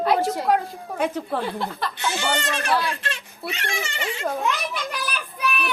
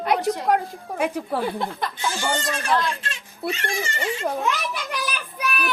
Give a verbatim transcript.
চুপ করো চুপ করো চুপ করো বল বল পুতুল এই বাবা